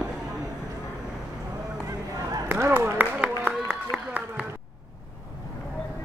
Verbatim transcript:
That away, that away. Good job, man.